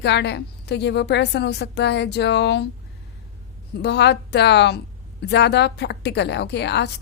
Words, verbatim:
Card है, तो ये वो पर्सन हो सकता है जो बहुत ज़्यादा प्रैक्टिकल है। ओके, आज